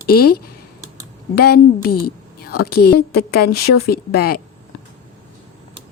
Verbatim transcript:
A dan B. Okey, tekan show feedback.